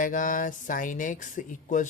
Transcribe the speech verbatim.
आएगा sine x equals